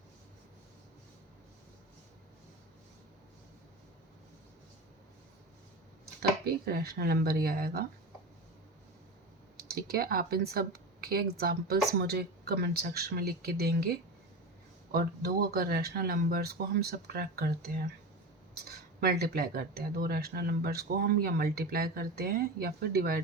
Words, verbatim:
तब भी एक रैशनल नंबर ही आएगा। ठीक है, आप इन सब के एग्जाम्पल्स मुझे कमेंट सेक्शन में लिख के देंगे। और दो अगर रैशनल नंबर्स को हम सब्ट्रैक्ट करते हैं, मल्टीप्लाई करते हैं, दो रैशनल नंबर्स को हम या मल्टीप्लाई करते हैं या फिर डिवाइड